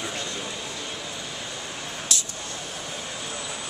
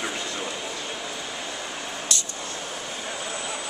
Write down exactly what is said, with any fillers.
facility.